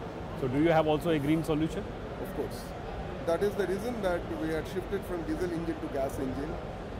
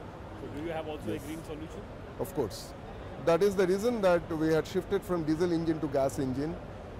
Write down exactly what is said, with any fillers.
So do you have also a green solution? Of course. That is the reason that we had shifted from diesel engine to gas engine.